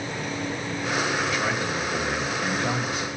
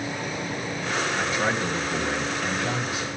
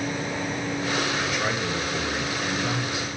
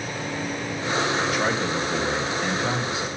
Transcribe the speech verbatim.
Dragon Boy Encanto.